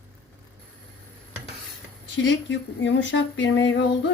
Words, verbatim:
Çilek yumuşak bir meyve olduğu